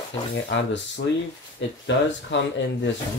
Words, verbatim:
Taking it on the sleeve, it does come in this